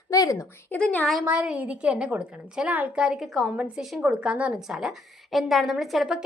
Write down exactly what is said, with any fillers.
വരുന്നു. ഇത് ന്യായമായ രീതിക്ക് തന്നെ കൊടുക്കണം. ചില ആൾക്കാർക്ക് കോമ്പൻസേഷൻ കൊടുക്കാന്ന് വെച്ചാൽ എന്താണ്, നമ്മൾ ചിലപ്പോൾ